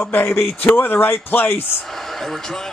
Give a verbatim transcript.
Oh, baby, two in the right place. They were trying